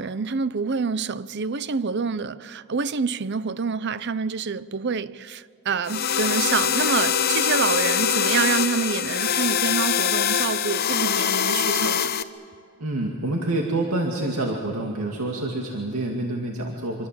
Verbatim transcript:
人他们不会用手机，微信活动的微信群的活动的话，他们就是不会呃跟得上。那么这些老人怎么样让他们也能参与健康活动，照顾不同年龄的需求呢？嗯，我们可以多办线下的活动，比如说社区沉淀、面对面讲座或者